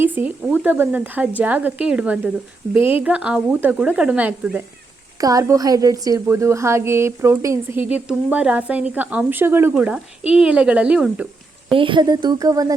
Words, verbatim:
ಬೇಯಿಸಿ ಊತ ಬಂದಂತಹ ಜಾಗಕ್ಕೆ ಇಡುವಂಥದ್ದು. ಬೇಗ ಆ ಊತ ಕೂಡ ಕಡಿಮೆ ಆಗ್ತದೆ. ಕಾರ್ಬೋಹೈಡ್ರೇಟ್ಸ್ ಇರ್ಬೋದು, ಹಾಗೆ ಪ್ರೋಟೀನ್ಸ್, ಹೀಗೆ ತುಂಬ ರಾಸಾಯನಿಕ ಅಂಶಗಳು ಕೂಡ ಈ ಎಲೆಗಳಲ್ಲಿ ಉಂಟು. ದೇಹದ ತೂಕವನ್ನು